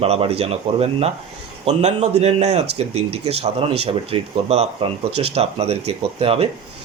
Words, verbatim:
বাড়াবাড়ি যেন করবেন না। অন্যান্য দিনের ন্যায় আজকের দিনটিকে সাধারণ হিসাবে ট্রিট করবার আপ্রাণ প্রচেষ্টা আপনাদেরকে করতে হবে।